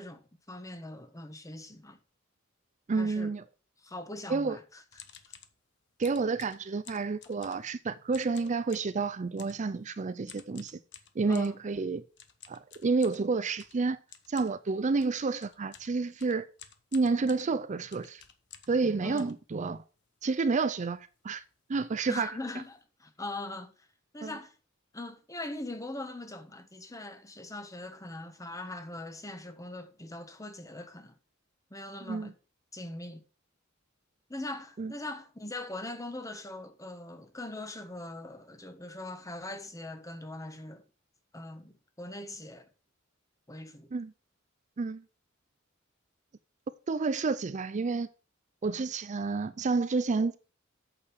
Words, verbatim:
这种方面的嗯学习吗？还是毫不相关？给我的感觉的话，如果是本科生，应该会学到很多像你说的这些东西，因为可以，呃，因为有足够的时间。像我读的那个硕士的话，其实是一年制的授课硕士，所以没有很多，其实没有学到什么。我实话跟你讲。嗯，那像，嗯，因为你已经工作那么久嘛，的确，学校学的可能反而还和现实工作比较脱节的，可能没有那么紧密。那像那像你在国内工作的时候，呃，更多是和就比如说海外企业更多，还是嗯、呃、国内企业为主？嗯嗯，都会涉及吧，因为我之前像是之前